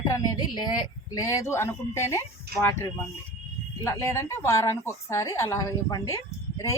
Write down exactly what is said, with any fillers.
Water అనేది లే లేదు అనుకుంటేనే వాటర్ ఇవ్వండి, లేదంటే వారానికి ఒకసారి అలా ఇవ్వండి.